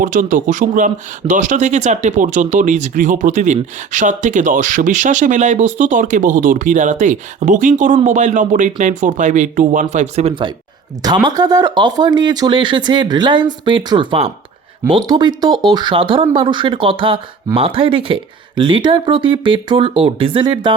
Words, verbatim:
পর্যন্ত কুসুমগ্রাম, দশটা থেকে চারটে পর্যন্ত নিজ গৃহ প্রতিদিন সাত থেকে দশ। বিশ্বাসে মেলায় বস্তু, তর্কে বহুদূর। ভিড় এড়াতে বুকিং করুন mobile number eight nine four five eight two one five seven five. ধামাকাদার offer নিয়ে চলে এসেছে রিলায়েন্স পেট্রোল পাম্প। মধ্যবিত্ত ও সাধারণ মানুষের কথা মাথায় রেখে লিটার প্রতি পেট্রোল ও ডিজেলের দাম